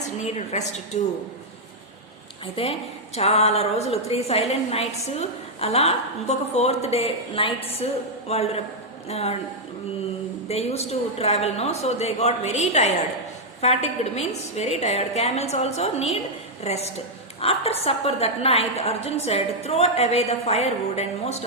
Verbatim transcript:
need rest too. అయితే చాలా రోజులు త్రీ సైలెంట్ నైట్స్ అలా ఇంకొక ఫోర్త్ డే నైట్స్ వాళ్ళు they use to travel no so they got very tired. Fatigued means very tired. Camels also need rest. After supper that night, Arjun said, throw away the firewood and most